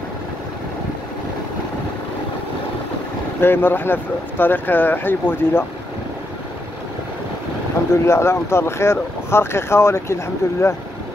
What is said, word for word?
دائما رحنا في طريق حي بوهديلة، الحمد لله على امطار الخير وخرقيقه، ولكن الحمد لله